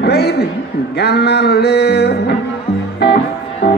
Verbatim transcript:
Baby, got my love.